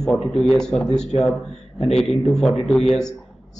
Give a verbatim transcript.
forty-two years for this job and eighteen to forty-two years.